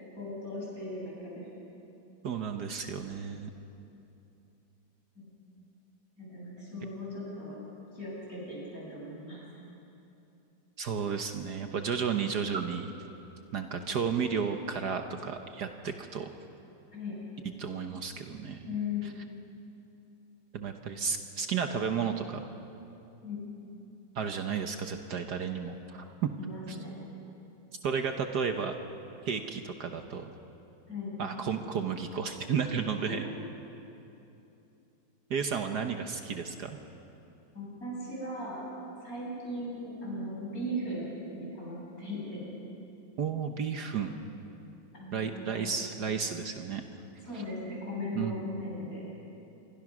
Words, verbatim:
応答している中で。そうなんですよね。いや、だから私ももうちょっと気をつけていきたいと思います。そうですね。やっぱ徐々に徐々になんか調味料からとかやっていくとはい。いいと思いますけどね。うん。でもやっぱりす好きな食べ物とかうん。あるじゃないですか、絶対誰にも。いますね。それが例えばケーキとかだと、はい。あ、小小麦粉ってなるので、A さんは何が好きですか？私は最近、あの、ビーフンにハマっていて、おー、ビーフン。あライ、ライの、ス、ライスですよね。そうですね、米うん。の麺で。